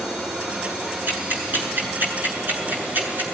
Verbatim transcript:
(no speech)